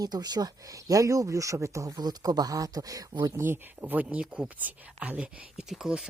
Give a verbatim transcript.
То все. Я люблю, щоб того було тако багато в одній, в одній купці. Але і ти коло